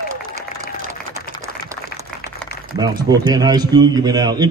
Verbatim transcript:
Mount Spokane High School, you may now